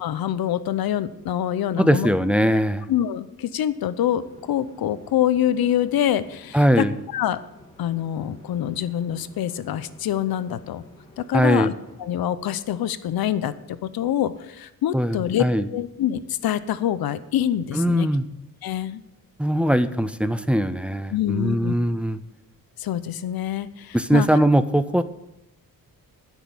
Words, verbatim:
ま、半分大人よのようなものそうですよね。うん、きちんとどうこうこうこういう理由で、だかはい。ら、あの、この自分のスペースが必要なんだと。だから、あなはい。たには侵して欲しくないんだってことを、もっとそう、冷静はい。に伝えた方がいいんでうーすね、きん。ね。その方がいいかもしれませんようね。うんうんうんーん。うん。そうですね。ま娘さんももう高校